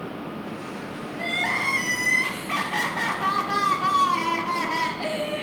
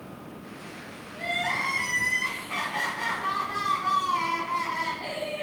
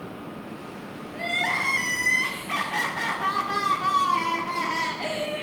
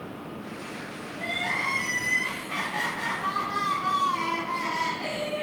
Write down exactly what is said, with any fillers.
(no speech)